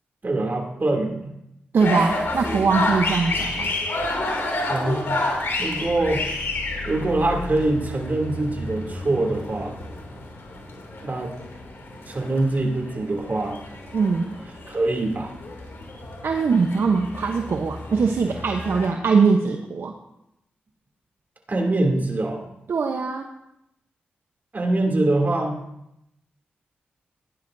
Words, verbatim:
代表他笨。对吧？那国王可以这样讲吗？好，如果如果他可以承认自己的错的话，他承认自己不足的话，嗯，可以吧？但是你知道吗？他是国王，而且是一个爱漂亮、爱面子的国王。爱面子哦。对啊。爱面子的话。